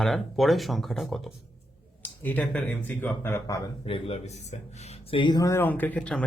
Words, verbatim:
ধারার পরের সংখ্যাটা কত? এই টাইপের এমসিকিউ আপনারা পাবেন রেগুলার বেসিসে। তো এই ধরনের অঙ্কের ক্ষেত্রে আমরা